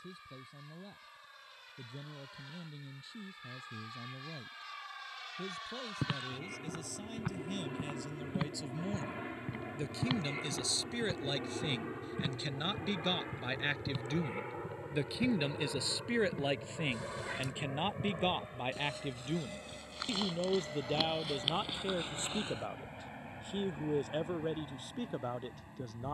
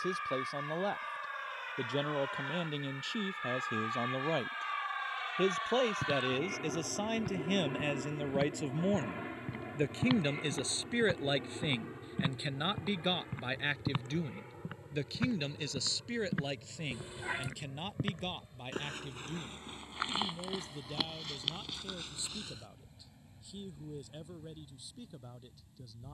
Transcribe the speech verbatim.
his place on the left. The general commanding-in-chief has his on the right. His place, that is, is assigned to him as in the rites of mourning. The kingdom is a spirit-like thing, and cannot be got by active doing. The kingdom is a spirit-like thing, and cannot be got by active doing. He who knows the Tao does not care to speak about it. He who is ever ready to speak about it does not